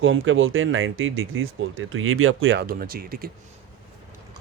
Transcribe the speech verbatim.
को हम क्या बोलते हैं, नाइन्टी डिग्रीज बोलते हैं। तो ये भी आपको याद होना चाहिए, ठीक है।